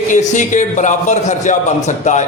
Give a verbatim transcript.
AC के बराबर खर्चा बन सकता है।